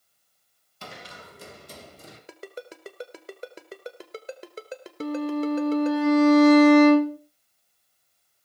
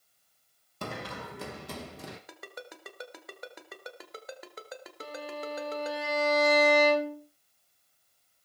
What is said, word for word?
(no speech)